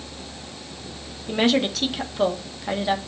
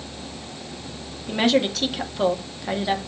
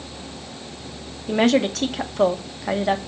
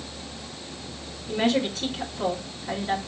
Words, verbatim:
You measured a teacupful. Cut it up